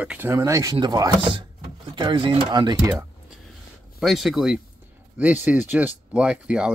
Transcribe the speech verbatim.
termination device that goes in under here. Basically, this is just like the other